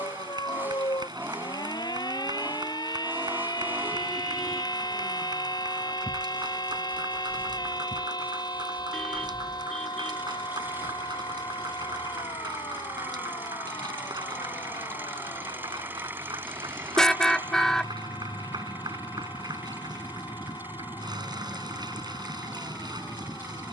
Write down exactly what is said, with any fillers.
(no speech)